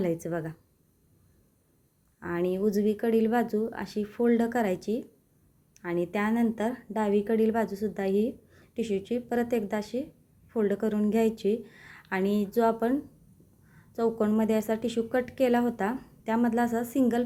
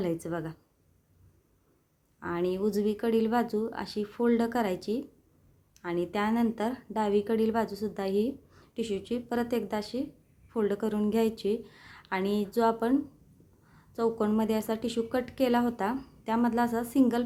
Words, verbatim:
घालायचं बघा आणि उजवीकडील बाजू अशी फोल्ड करायची आणि त्यानंतर डावीकडील बाजूसुद्धा ही टिश्यूची परत एकदा अशी फोल्ड करून घ्यायची आणि जो आपण चौकोनमध्ये असा टिश्यू कट केला होता त्यामधला असा सिंगल